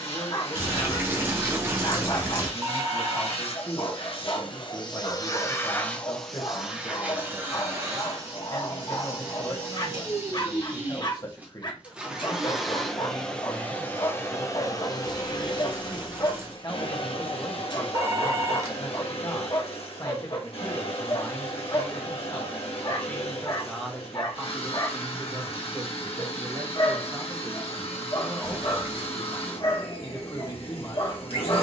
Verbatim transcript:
Work habits means the process too. Simple food by giving the brain something to wait for hunger and leaving a bit for hunger really helps such a create. Also, playing becomes a practical form of spiritual food, helping move away from screens but not scientifically healing the mind or creating itself. Change does not have to have to look immediate. It simply lets philosophical thinking more open to mindfulness, neither proving too much or nothing.